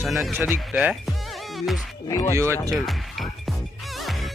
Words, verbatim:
अच्छा दिखता है, व्यू अच्छा